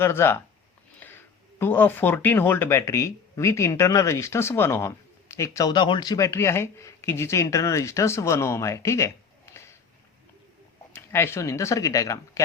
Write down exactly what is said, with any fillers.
जा to a fourteen volt battery with internal resistance one ohm. एक चौदा व्होल्टची बॅटरी आहे की जिचे इंटरनल रेजिस्टन्स वन ओहम आहे. ठीक आहे, as shown in the circuit diagram.